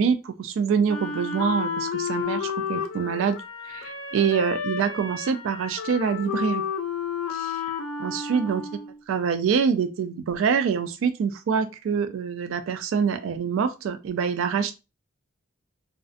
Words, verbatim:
Oui, pour subvenir aux besoins, heu, parce que sa mère, je crois qu'elle était malade et heu, il a commencé par acheter la librairie. Ensuite, donc il a travaillé, il était libraire et ensuite une fois que, heu, la personne, elle est morte et bah, il a rach